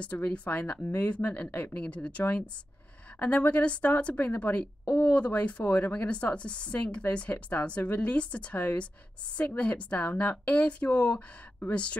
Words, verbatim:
just to really find that movement and opening into the joints. And then we're going to start to bring the body all the way forward, and we're going to start to sink those hips down. So release the toes, sink the hips down. Now, if you're restricted